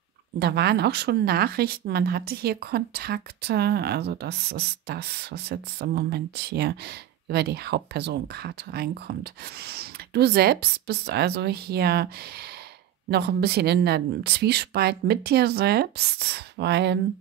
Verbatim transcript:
Da waren auch schon Nachrichten, man hatte hier Kontakte. Also das ist das, was jetzt im Moment hier über die Hauptpersonenkarte reinkommt. Du selbst bist also hier noch ein bisschen in der Zwiespalt mit dir selbst, weil